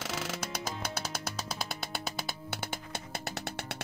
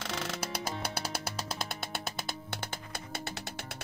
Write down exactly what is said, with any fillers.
(no speech)